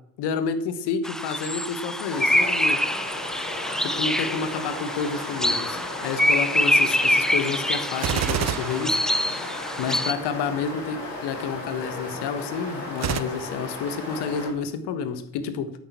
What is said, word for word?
Geralmente em sítio, fazenda, o pessoal faz isso. Tipo, não tem como acabar com coisas comidas. Aí eles colocam essas, essas coisinhas que afastam os sorrisos. Mas para acabar mesmo, tem, já que é uma casa residencial, assim, uma casa residencial, você consegue resolver sem problemas. Porque, tipo,